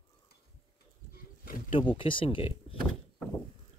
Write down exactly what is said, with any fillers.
A double kissing game.